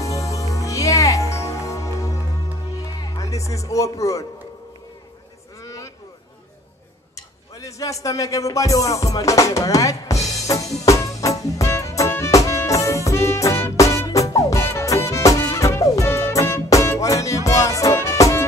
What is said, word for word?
Yeah. And this is Hope Road. Mm. Well, it's just to make everybody want to come and Jamaica, right? What your name was, sir?